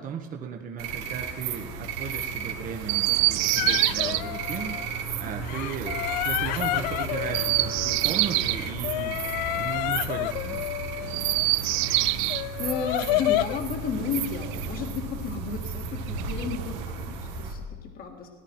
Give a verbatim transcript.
В том, чтобы, например, когда ты отводишь себе время на то, чтобы посмотреть сериал или фильм, ты свой телефон просто убираешь в свою комнату и не ходишь. Ну, я об этом не делала. Может быть, попробую все-таки. Все-таки правда.